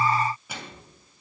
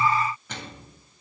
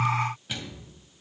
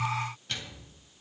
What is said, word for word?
(no speech)